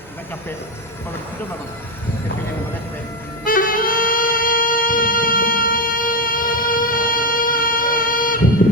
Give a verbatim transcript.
nggak capek. Kalau itu bang, capek yang banget capek.